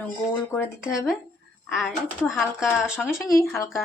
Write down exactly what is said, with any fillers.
গোল করে দিতে হবে আর একটু হালকা সঙ্গে সঙ্গেই হালকা